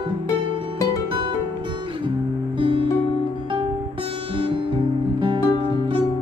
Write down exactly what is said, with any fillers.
(no speech)